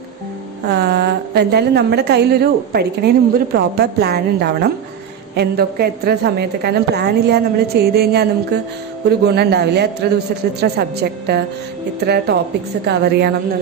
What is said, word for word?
എന്തായാലും നമ്മുടെ കയ്യിലൊരു പഠിക്കണതിന് മുമ്പ് ഒരു പ്രോപ്പർ പ്ലാൻ ഉണ്ടാവണം. എന്തൊക്കെ എത്ര സമയത്ത്, കാരണം പ്ലാൻ ഇല്ലാതെ നമ്മൾ ചെയ്ത് കഴിഞ്ഞാൽ നമുക്ക് ഒരു ഗുണം ഉണ്ടാവില്ല. എത്ര ദിവസത്തിൽ ഇത്ര സബ്ജക്റ്റ്, ഇത്ര ടോപ്പിക്സ് കവർ ചെയ്യണം എന്നുള്ള